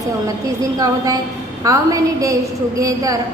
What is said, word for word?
उनतीस दिन का होता है। How many days together